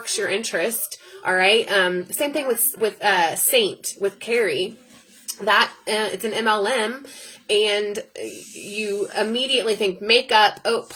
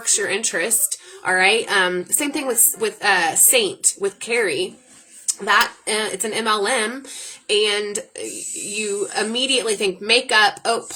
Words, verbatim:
your interest. All right. Um, same thing with, with, uh, Saint, with Carrie. That, uh, it's an M L M, and you immediately think makeup, oh,